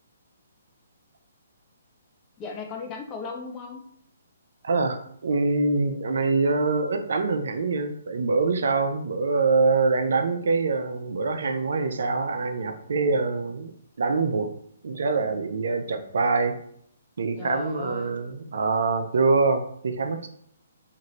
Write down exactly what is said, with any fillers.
Dạo này con đi đánh cầu lông không? À, ừ, dạo này ờ, ít đánh hơn hẳn nha. Tại bữa biết sao không? Bữa ờ, đang đánh cái ờ, bữa đó hăng quá hay sao á, ai nhập cái ờ, đánh vụt sẽ là bị ờ, chật vai, đi khám. Trời ơi. uh, chưa đi khám mắt